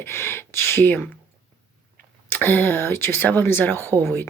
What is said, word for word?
чи, чи все вам зараховують.